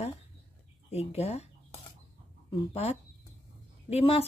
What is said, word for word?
tiga, empat, lima.